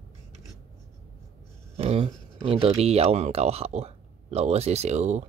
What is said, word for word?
嗯，呢度啲油唔夠厚，漏咗少少。